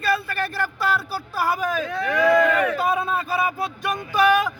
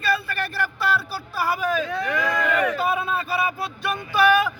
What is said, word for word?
বিকেল থেকে গ্রেফতার করতে হবে। গ্রেফতার না করা পর্যন্ত